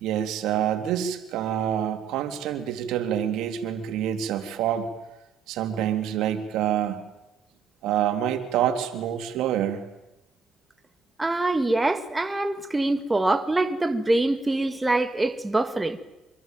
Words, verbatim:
Yes, uh, this uh, constant digital engagement creates a fog sometimes, like uh, uh, my thoughts move slower. Uh, yes, and screen fog, like the brain feels like it's buffering.